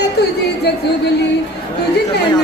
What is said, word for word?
तुझी जगली तुझी